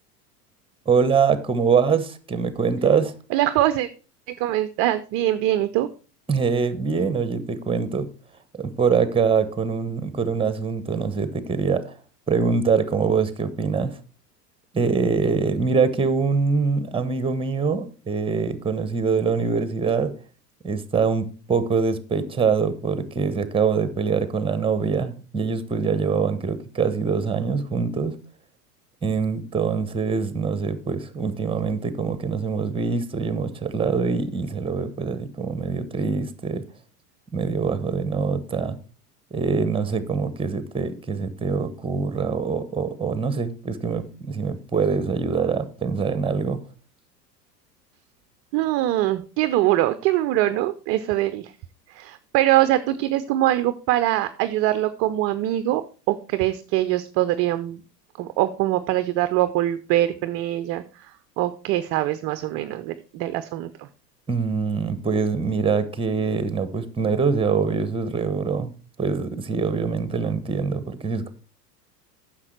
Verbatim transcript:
Hola, ¿cómo vas? ¿Qué me cuentas? Hola José, ¿cómo estás? Bien, bien, ¿y tú? Eh, bien, oye, te cuento por acá con un, con un asunto, no sé, te quería preguntar cómo vos qué opinas. Eh, mira que un amigo mío, eh, conocido de la universidad, está un poco despechado porque se acaba de pelear con la novia y ellos pues ya llevaban creo que casi dos años juntos. Entonces, no sé, pues últimamente como que nos hemos visto y hemos charlado y, y se lo ve pues así como medio triste, medio bajo de nota. Eh, no sé como que se te, que se te ocurra o, o, o no sé, pues que me, si me puedes ayudar a pensar en algo. Mm, qué duro, qué duro, ¿no? Eso del... Pero, o sea, ¿tú quieres como algo para ayudarlo como amigo o crees que ellos podrían, como- o como para ayudarlo a volver con ella? ¿O qué sabes más o menos del del asunto? Mm, pues mira que, no, pues primero, o sea, obvio, eso es re duro. Pues sí, obviamente lo entiendo, porque sí es